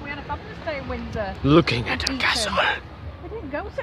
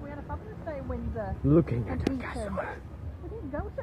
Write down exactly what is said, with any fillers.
We had a fabulous day in Windsor. Looking at a castle. We didn't go to